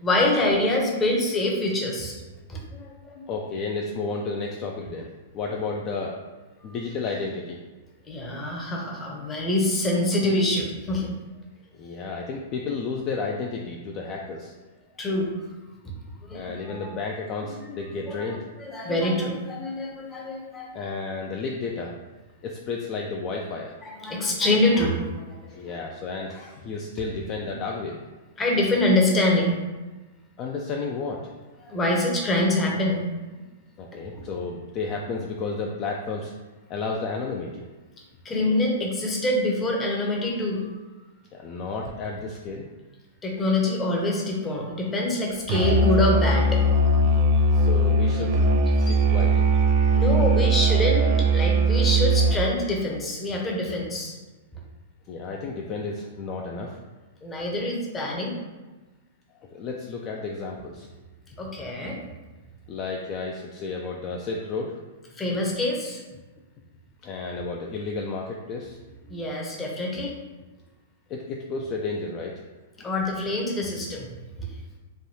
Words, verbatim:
Wild ideas build safe futures. Okay, let's move on to the next topic then. What about the digital identity? Yeah, very sensitive issue. Yeah, I think people lose their identity to the hackers, True. and even the bank accounts they get drained, Very true. and the leaked data it spreads like the wildfire. Extremely true. Yeah, so and you still defend the dark web. I defend understanding Understanding what? why such crimes happen. Okay, so they happens because the platforms allows the anonymity. Criminal existed before anonymity too. Yeah, not at the scale. Technology always dep- depends like scale, good or bad. So we should sit quietly. No, we shouldn't. Like we should strength defense. We have to defense. Yeah, I think defend is not enough. Neither is banning. Okay, let's look at the examples. Okay. Like I should say about the Silk Road Famous case? and about the illegal marketplace. Yes, definitely. It, it puts a danger, right? Or the flames in the system.